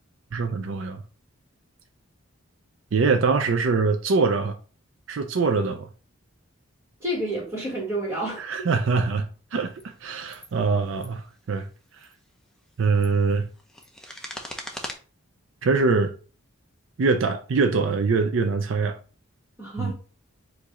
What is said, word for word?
不是很重要。爷爷当时是坐着，是坐着的吗？这个也不是很重要。呃，对，嗯，真是越短越短越越难猜呀。啊，嗯